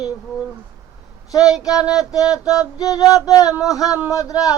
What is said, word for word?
ফুল সেইখানেতে তবজি জপে মোহাম্মদ